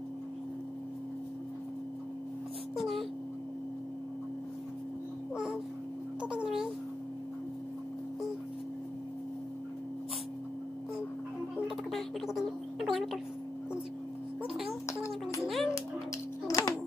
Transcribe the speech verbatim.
นี่นะเออตัวเป็นยังไงอืมอืมมันก็ตกตาแล้วก็จะเป็นน้ำเปลือกตัวนี่ใส่อะไรอย่างเงี้ย